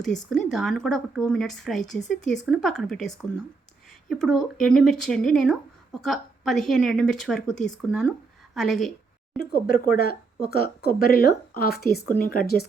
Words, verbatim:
తీసుకుని దాన్ని కూడా ఒక టూ మినిట్స్ ఫ్రై చేసి తీసుకుని పక్కన పెట్టేసుకుందాం. ఇప్పుడు ఎండుమిర్చి అండి, నేను ఒక పదిహేను ఎండుమిర్చి వరకు తీసుకున్నాను. అలాగే ఎండు కొబ్బరి కూడా ఒక కొబ్బరిలో హాఫ్ తీసుకుని కట్ చేసుకుని